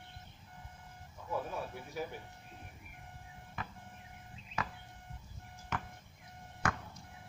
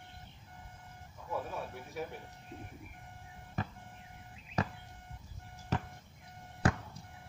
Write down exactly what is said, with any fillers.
Ako, ano lang, twenty-seven.